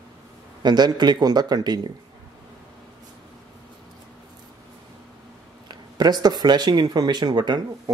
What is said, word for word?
and then click on the continue. Press the flashing information button